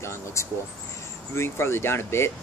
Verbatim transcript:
Gun looks cool. Moving farther down a bit,